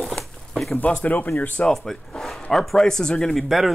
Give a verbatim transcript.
You can bust it open yourself, but our prices are going to be better